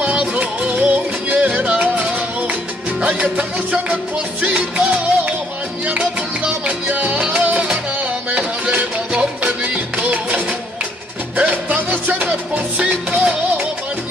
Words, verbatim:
Ay, esta noche me posito, mañana por la mañana me la lleva Don Benito. Esta noche me posito.